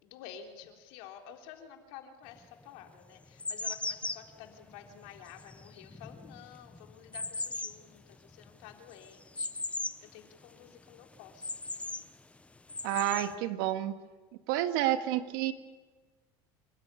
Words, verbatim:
doente, ansiosa, ansiosa não, porque ela não conhece essa palavra, né? Mas ela começa a falar que tá, vai desmaiar, vai morrer. Eu falo, não, vamos lidar com isso juntas, você não tá doente. Eu tento conduzir como eu posso. Ai, que bom. Pois é, tem que